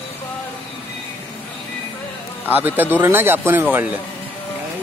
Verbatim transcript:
आप इतना दूर रहना कि आपको नहीं पकड़ ले।